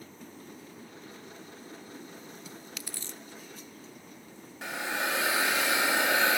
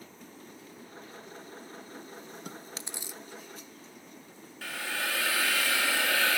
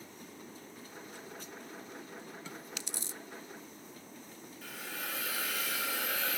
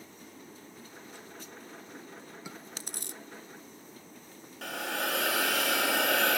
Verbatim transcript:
(no speech)